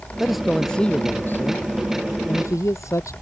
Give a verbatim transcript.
Let us go and see your little foot." And if he is such